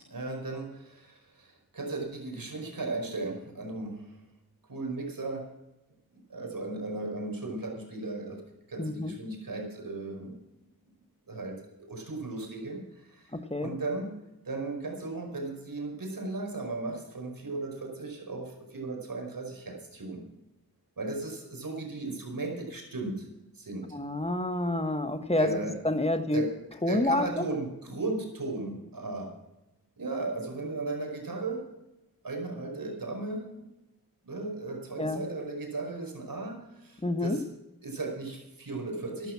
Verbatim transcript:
Äh, dann kannst du die Geschwindigkeit einstellen an einem coolen Mixer, also an, an, an einem schönen Plattenspieler, kannst du die Mhm. Geschwindigkeit äh, halt stufenlos regeln. Okay. Und dann, dann kannst du, wenn du sie ein bisschen langsamer machst, von vierhundertvierzig auf vierhundertzweiunddreißig Hertz tunen. Weil das ist so, wie die Instrumente gestimmt sind. Ah, okay, also das ist Der, dann eher der, die der Tonlage? Kammerton, Grundton A. Ja, also wenn du an deiner Gitarre, eine alte Dame, ne, äh, zweite Ja. Seite an der Gitarre ist ein A, das Mhm. ist halt nicht vierhundertvierzig